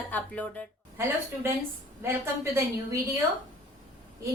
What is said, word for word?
uploaded. Hello students, welcome to the new video.